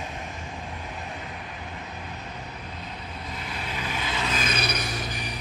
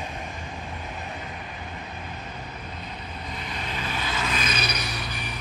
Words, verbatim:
(no speech)